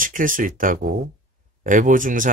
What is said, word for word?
시킬 수 있다고. 애보 증상